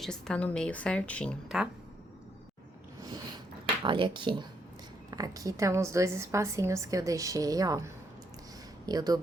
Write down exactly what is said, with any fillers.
está no meio certinho, tá? Olha aqui. Aqui tá uns dois espacinhos que eu deixei, ó. E eu dobrei